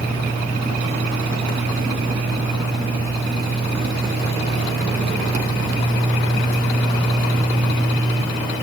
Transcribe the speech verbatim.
(no speech)